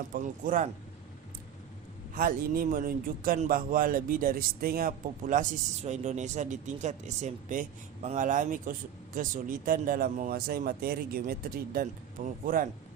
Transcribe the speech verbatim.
pengukuran. Hal ini menunjukkan bahwa lebih dari setengah populasi siswa Indonesia di tingkat S M P mengalami kesulitan dalam menguasai materi geometri dan pengukuran.